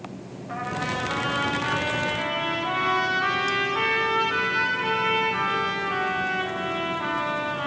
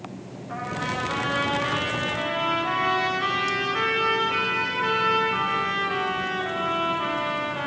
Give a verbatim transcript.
(no speech)